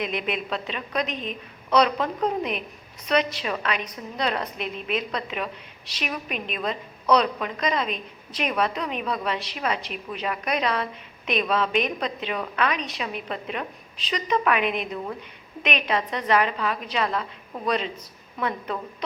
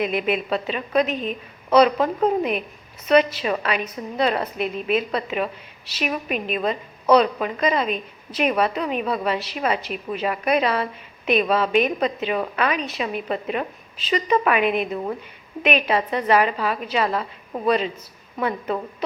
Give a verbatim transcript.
बेलपत्र कधीही अर्पण करू नये. स्वच्छ आणि सुंदर असलेली बेलपत्र शिवपिंडीवर अर्पण करावे. जेव्हा तुम्ही भगवान शिवाची पूजा कराल तेव्हा बेलपत्र आणि शमीपत्र शुद्ध पाण्याने धुवून देठाचा जाड भाग ज्याला वर्ज म्हणतो